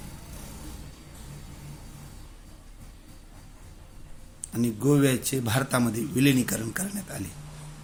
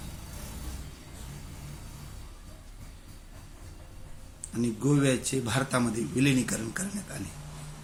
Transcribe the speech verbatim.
आणि गोव्याचे भारतामध्ये विलिनीकरण करण्यात आले.